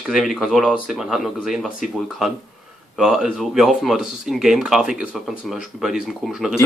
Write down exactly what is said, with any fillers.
gesehen, wie die Konsole aussieht, man hat nur gesehen, was sie wohl kann. Ja, also wir hoffen mal, dass es in-game-Grafik ist, was man zum Beispiel bei diesem komischen Ritter